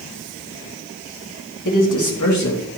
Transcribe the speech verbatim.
It is dispersive.